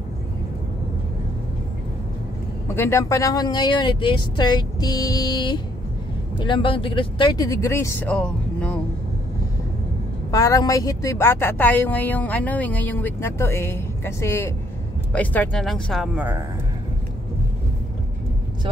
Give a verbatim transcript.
Magandang panahon ngayon. It is thirty ilan bang degrees? thirty degrees. Oh, no. Parang may heat wave ata tayo ngayong ano, eh, ngayong week na to eh. Kasi pa-start na ng summer.